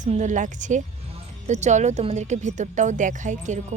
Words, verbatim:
সুন্দর লাগছে। তো চলো তোমাদেরকে ভেতরটাও দেখাই কিরকম।